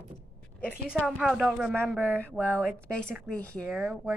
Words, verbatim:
If you somehow don't remember, well, it's basically here where